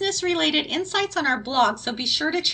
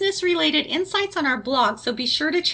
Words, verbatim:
business-related insights on our blog, so be sure to check